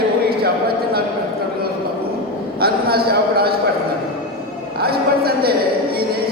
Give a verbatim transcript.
ఈ చపాతి నాకు పెడతాడు అన్న ఆశ ఆవిడ ఆశపడుతున్నాడు ఆశపడుతుంటే ఈ